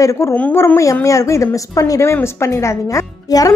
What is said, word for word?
இருக்கும். ரொம்ப ரொம்ப எம்மையாக இருக்கும். இதை மிஸ் பண்ணிடவே மிஸ் பண்ணிடாதீங்க.